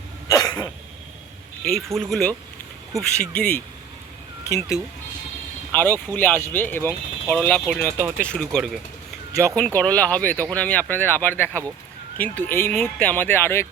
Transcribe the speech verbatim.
এই ফুলগুলো খুব শিগগিরই কিন্তু আরও ফুল আসবে এবং করলা পরিণত হতে শুরু করবে। যখন করলা হবে তখন আমি আপনাদের আবার দেখাবো, কিন্তু এই মুহূর্তে আমাদের আরও